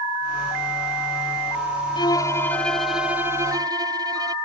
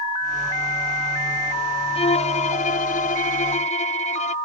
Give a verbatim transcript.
(no speech)